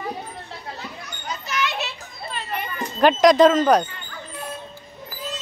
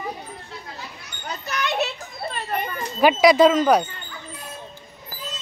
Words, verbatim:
घट्ट धरून बस.